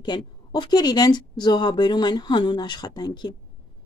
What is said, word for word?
են, ովքեր իրենց զոհաբերում են հանուն աշխատանքի։